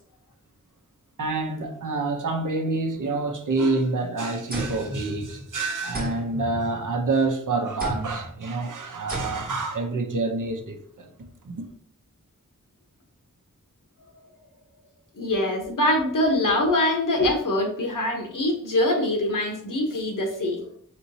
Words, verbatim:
And uh, some babies, you know, stay in that I C U for weeks, and uh, others for months. You know, uh, every journey is difficult. Yes, but the love and the effort behind each journey remains deeply the same.